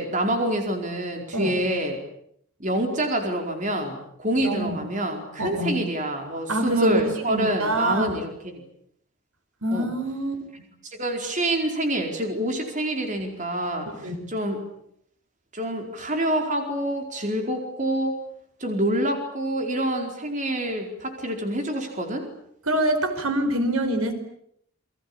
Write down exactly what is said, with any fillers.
남아공에서는 뒤에 음. 영자가 들어가면 공이 영. 들어가면 큰 어, 어. 생일이야. 뭐 아, 스물, 서른, 마흔 이렇게. 아. 어. 지금 쉰 생일, 지금 오십 생일이 되니까 음. 좀, 좀 화려하고 즐겁고 좀 놀랍고 이런 생일 파티를 좀 해주고 싶거든? 그러네, 딱 밤 백 년이네.